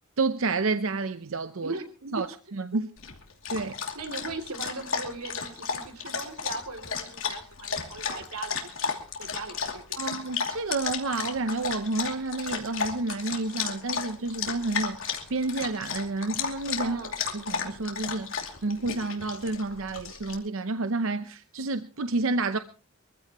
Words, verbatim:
都宅在家里比较多，就很少出门。对。那你会喜欢跟朋友约着一起出去吃东西啊，或者说是比较喜欢有朋友来家里在家里相聚？嗯，这个的话，我感觉我朋友他们也都还是蛮内向的，但是就是都很有边界感的人。他们那边嗯。就怎么说，就是嗯，互相到对方家里吃东西，感觉好像还就是不提前打招